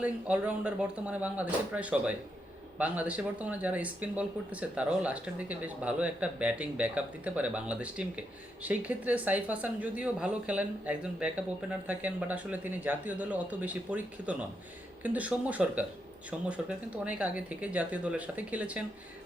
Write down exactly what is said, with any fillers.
Allrounder বর্তমানে বাংলাদেশে প্রায় সবাই। বাংলাদেশে বর্তমানে যারা স্পিন বল করতেছে তারাও লাস্টের দিকে বেশ ভালো একটা ব্যাটিং ব্যাকআপ দিতে পারে বাংলাদেশ টিমকে। সেই ক্ষেত্রে সাইফ হাসান যদিও ভালো খেলেন, একজন ব্যাকআপ ওপেনার থাকেন, বাট আসলে তিনি জাতীয় দলে অত বেশি পরীক্ষিত নন। কিন্তু সৌম্য সরকার সৌম্য সরকার কিন্তু অনেক আগে থেকে জাতীয় দলের সাথে খেলেছেন,